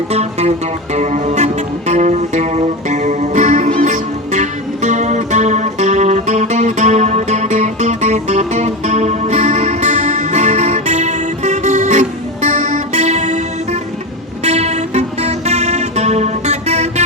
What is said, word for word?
(no speech)